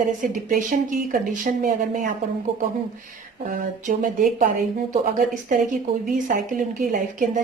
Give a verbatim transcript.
तरह से डिप्रेशन की कंडीशन में अगर मैं यहाँ पर उनको कहूँ जो मैं देख पा रही हूँ, तो अगर इस तरह की कोई भी साइकिल उनकी लाइफ के अंदर